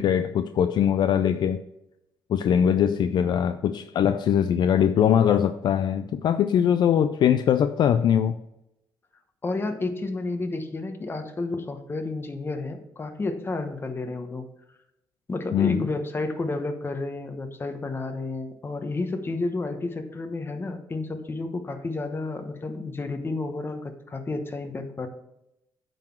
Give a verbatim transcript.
कुछ कोचिंग वगैरह लेके कुछ लैंग्वेजेस सीखेगा, कुछ अलग चीज़ें सीखेगा, डिप्लोमा कर सकता है, तो काफ़ी चीज़ों से वो चेंज कर सकता है अपनी वो। और यार एक चीज मैंने ये भी देखी है ना कि आजकल जो सॉफ्टवेयर इंजीनियर हैं काफी अच्छा अर्न कर ले रहे हैं वो लोग। मतलब एक हम्म। वेबसाइट को डेवलप कर रहे हैं, वेबसाइट बना रहे हैं, और यही सब चीजें जो आईटी सेक्टर में है ना, इन सब चीजों को काफी ज्यादा मतलब जीडीपी में ओवरऑल काफी अच्छा इम्पैक्ट पड़